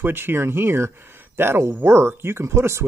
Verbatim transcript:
switch here and here, that'll work. You can put a switch